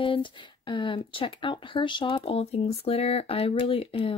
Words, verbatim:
And um, check out her shop, All Things Glitter. I really am